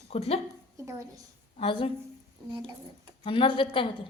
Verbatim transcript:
कुठलं अजून नर्सरीत काय होतं